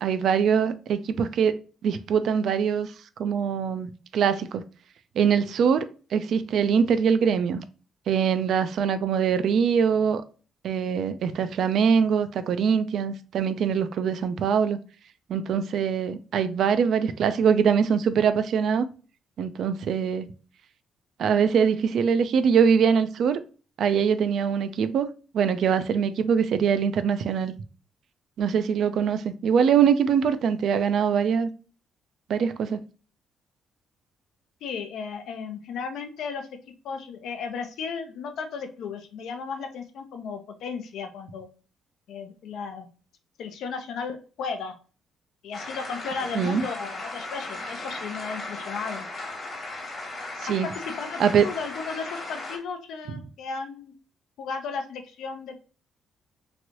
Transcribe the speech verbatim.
hay varios equipos que disputan varios como clásicos. En el sur existe el Inter y el Gremio. En la zona como de Río eh, está el Flamengo, está Corinthians, también tienen los clubes de São Paulo. Entonces hay varios, varios clásicos que también son súper apasionados. Entonces a veces es difícil elegir. Yo vivía en el sur, allá yo tenía un equipo, bueno, que va a ser mi equipo, que sería el Internacional. No sé si lo conoce. Igual es un equipo importante, ha ganado varias, varias cosas. Sí, eh, eh, generalmente los equipos, eh, Brasil no tanto de clubes, me llama más la atención como potencia cuando eh, la selección nacional juega y ha sido campeona del mundo varias veces, eso sí me ha impresionado. Sí. ¿Has participado en pe- algunos de esos partidos eh, que han jugado la selección de